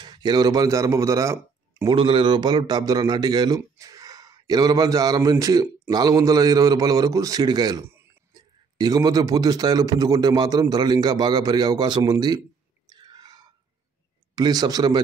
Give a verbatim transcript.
ఎనభై రూపాయల నుంచి ఆరంభ ధర మూడు వందల ఇరవై రూపాయలు టాప్ ధర నాటికాయలు, ఎనభై రూపాయల నుంచి ఆరంభించి నాలుగు వందల ఇరవై రూపాయల వరకు సీడికాయలు. ఎగుమతులు పూర్తి స్థాయిలో పుంజుకుంటే మాత్రం ధరలు ఇంకా బాగా పెరిగే అవకాశం ఉంది. Please subscribe my